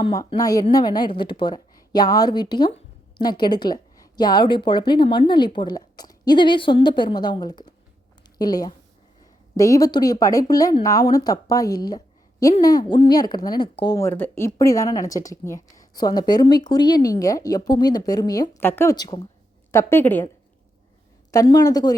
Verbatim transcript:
ஆமாம், நான் என்ன வேணால் இருந்துட்டு போகிறேன், யார் வீட்டையும் நான் கெடுக்கலை, யாருடைய பொழப்புலையும் நான் மண்ணள்ளி போடலை. இதுவே சொந்த பெருமை தான் உங்களுக்கு இல்லையா? தெய்வத்துடைய படைப்பில் நான் ஒன்றும் தப்பாக இல்லை, என்ன உண்மையாக இருக்கிறதுனால எனக்கு கோபம் வருது, இப்படி தானே நினச்சிட்ருக்கீங்க. ஸோ அந்த பெருமைக்குரிய நீங்கள் எப்போவுமே இந்த பெருமையை தக்க வச்சுக்கோங்க, தப்பே கிடையாது. தன்மானத்துக்கு ஒரு